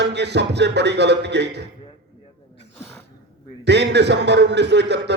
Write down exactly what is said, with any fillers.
की सबसे बड़ी गलती यही थी। तीन दिसंबर उन्नीस सौ इकहत्तर